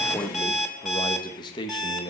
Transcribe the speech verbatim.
appointment arrived at the station, you